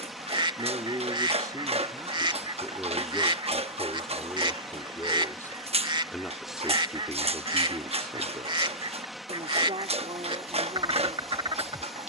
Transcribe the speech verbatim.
No, really, it's true. But well, yes, of course, I will take those. And not the safety things, obedience, like that.